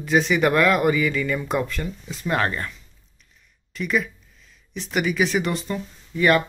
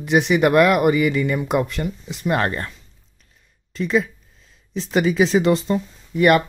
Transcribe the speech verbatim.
जैसे ही दबाया और ये रीनेम का ऑप्शन इसमें आ गया। ठीक है, इस तरीके से दोस्तों ये आप